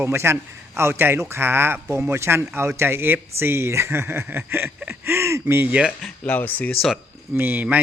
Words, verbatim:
โปรโมชั่นเอาใจลูกค้าโปรโมชั่นเอาใจ เอฟ ซี มีเยอะเราซื้อสดมีไม่